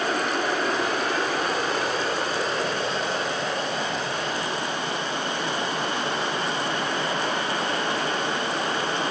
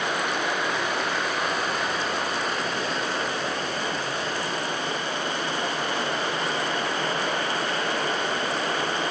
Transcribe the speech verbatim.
(no speech)